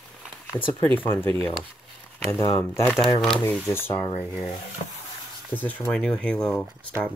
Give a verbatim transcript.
It's a pretty fun video. And um, that diorama you just saw right here, this is for my new Halo stop